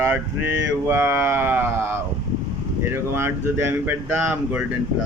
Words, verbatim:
আরে ওয়াও, এরকম আর্ট যদি আমি পেতাম গোল্ডেন প্লাস